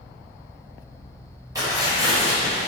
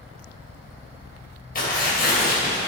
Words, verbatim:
(no speech)